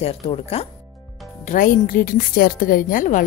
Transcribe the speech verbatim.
ചേർത്ത് കൊടുക്കാം. Dry ingredients ചേർത്ത് കഴിഞ്ഞാൽ